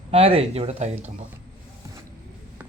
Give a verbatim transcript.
അതെ ഇവിടെ തയ്യൽ തുമ്പ്.